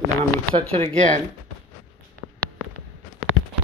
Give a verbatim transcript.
Then I'm going to touch it again.